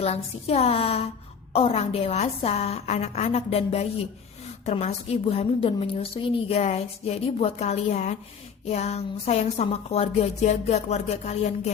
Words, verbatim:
lansia, orang dewasa, anak-anak dan bayi, termasuk ibu hamil dan menyusui nih guys. Jadi buat kalian yang sayang sama keluarga, jaga keluarga kalian guys.